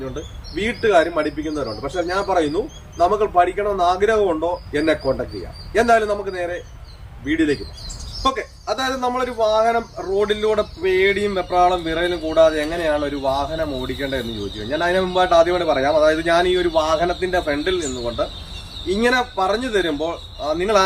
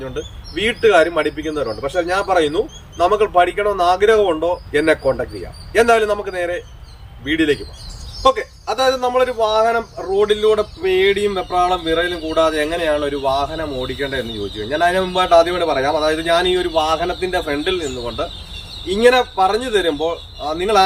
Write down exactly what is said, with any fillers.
വീട്ടുകാരും മടിപ്പിക്കുന്നവരുണ്ട്. പക്ഷെ ഞാൻ പറയുന്നു, നമുക്ക് പഠിക്കണമെന്ന് ആഗ്രഹമുണ്ടോ എന്നെ കോണ്ടാക്ട് ചെയ്യാം. എന്തായാലും നമുക്ക് നേരെ വീഡിയോയിലേക്ക് പോകാം. ഓക്കെ, അതായത് നമ്മളൊരു വാഹനം റോഡിലൂടെ പേടിയും വെപ്രാളം വിറയിലും കൂടാതെ എങ്ങനെയാണ് ഒരു വാഹനം ഓടിക്കേണ്ടതെന്ന് ചോദിച്ചു. ഞാൻ അതിന് മുമ്പായിട്ട് ആദ്യമായിട്ട് പറയാം, അതായത് ഞാൻ ഈ ഒരു വാഹനത്തിന്റെ ഫ്രണ്ടിൽ നിന്നുകൊണ്ട് ഇങ്ങനെ പറഞ്ഞു തരുമ്പോൾ നിങ്ങൾ